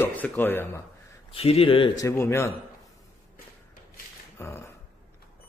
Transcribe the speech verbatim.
없을 거예요 아마. 길이를 재보면 어,